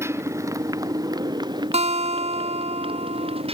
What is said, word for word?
(no speech)